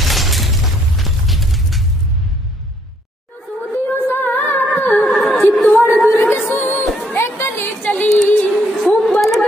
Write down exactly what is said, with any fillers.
चित्तौड़ दुर्ग से एक गली चली